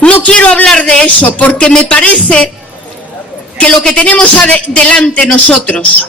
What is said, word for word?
No quiero hablar de eso porque me parece que lo que tenemos delante nosotros